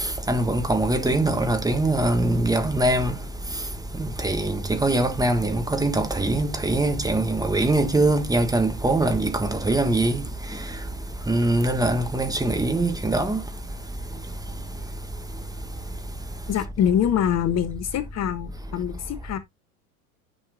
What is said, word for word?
anh vẫn còn một cái tuyến đó là tuyến uh, vào Bắc Nam, thì chỉ có vào Bắc Nam thì mới có tuyến tàu thủy thủy chạy ngoài biển thôi, chứ giao cho thành phố làm gì còn tàu thủy làm gì. Ừ, nên là anh cũng đang suy nghĩ chuyện đó. Dạ, nếu như mà mình xếp hàng và mình ship hàng